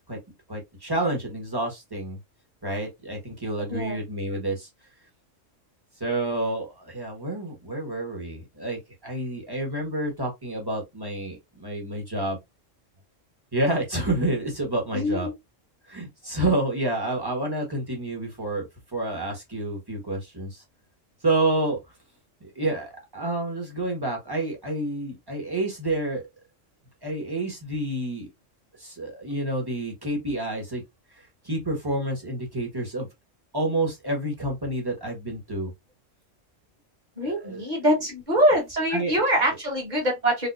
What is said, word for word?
quite quite a challenge and exhausting, right? I think you'll agree Yeah. with me with this. So yeah, where where were we? Like I I remember talking about my my my job. Yeah, it's it's about my job. So yeah, I I wanna continue before before I ask you a few questions. So yeah, um, just going back, I I I aced there. I aced the, s- you know, the K P Is, like key performance indicators of almost every company that I've been to. Really? That's good. So you I you are actually good at what you're